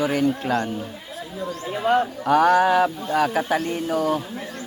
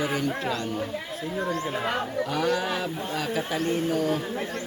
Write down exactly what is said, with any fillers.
Rin clan. Ah, uh, Catalino